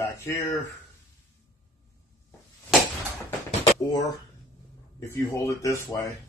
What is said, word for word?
back here, or if you hold it this way,